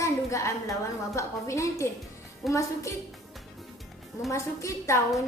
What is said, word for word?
dugaan melawan wabak covid sembilan belas. Memasuki memasuki tahun